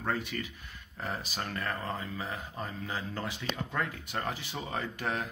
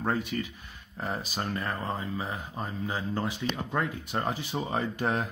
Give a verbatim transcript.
rated, uh, so now I'm uh, I'm uh, nicely upgraded. So I just thought I'd uh,